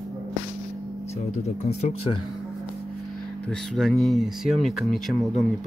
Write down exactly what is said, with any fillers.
Вся вот эта конструкция. То есть сюда ни съемником, ничем удобнее